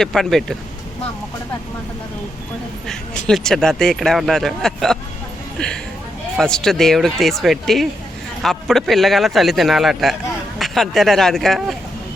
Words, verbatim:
చెప్పండి పెట్టు. చిన్నతే ఇక్కడే ఉన్నారు. ఫస్ట్ దేవుడికి తీసి పెట్టి అప్పుడు పిల్లగాల తల్లి తినాలట. అంతేనా రాధిక?